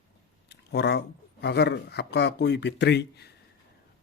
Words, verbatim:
और अगर आपका कोई भित्री